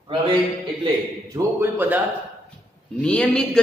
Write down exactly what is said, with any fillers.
પ્રવેગ એટલે જો કોઈ પદાર્થ નિયમિત